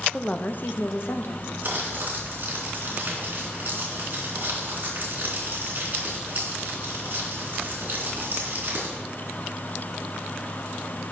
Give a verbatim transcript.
The lover sees no resemblance.